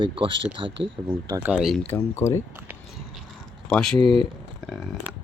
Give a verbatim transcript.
কষ্টে থাকে এবং টাকা ইনকাম করে। পাশে